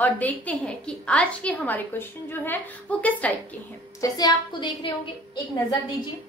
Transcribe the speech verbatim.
और देखते हैं कि आज के हमारे क्वेश्चन जो है वो किस टाइप के हैं। जैसे आपको देख रहे होंगे, एक नजर दीजिए।